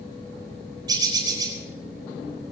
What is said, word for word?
(no speech)